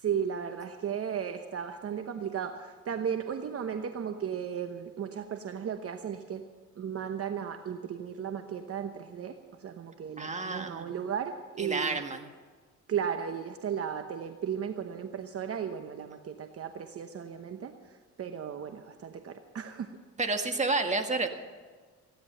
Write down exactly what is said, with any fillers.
Sí, la verdad es que está bastante complicado. También últimamente como que muchas personas lo que hacen es que mandan a imprimir la maqueta en tres D, o sea, como que lo mandan a Ah, un lugar y la y arman. claro, y ellos te la, te la imprimen con una impresora y bueno, la maqueta queda preciosa obviamente, pero bueno, es bastante caro. Pero sí se vale hacer.